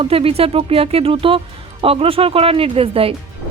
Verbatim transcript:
মধ্যে বিচার প্রক্রিয়াকে দ্রুত অগ্রসর করার নির্দেশ দেয়।